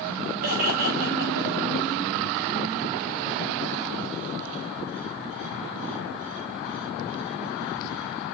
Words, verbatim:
(no speech)